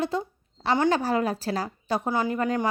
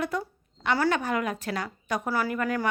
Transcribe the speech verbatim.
তো আমার না ভালো লাগছে না। তখন অনির্বাণের মা